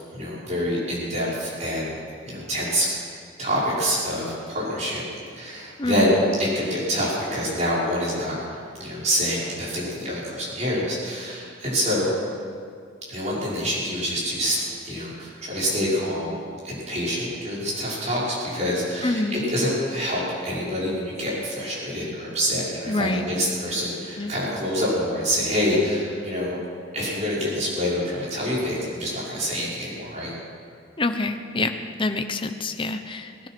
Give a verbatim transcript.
you know, very in-depth and, you know, tense topics of partnership, then Mm. it could get tough because now one is not, you know, saying the thing that the other person hears. And so, you know, one thing they should do is just to, s- you know, try to stay calm and patient during these tough talks because Mhm. it doesn't help anybody when you get frustrated or upset. And I find it Right. makes the person Mhm. kind of close up more and say, hey, you know, if you're going to get this way, I'm trying to tell you things, I'm just not going to say anything anymore, right? Okay. Yeah, that makes sense. Yeah.